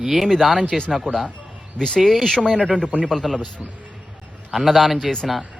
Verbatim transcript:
ఏమి దానం చేసినా కూడా విశేషమైనటువంటి పుణ్యఫలితం లభిస్తుంది. అన్నదానం చేసిన,